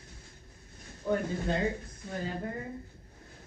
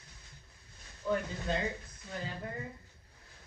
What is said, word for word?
or desserts, whatever.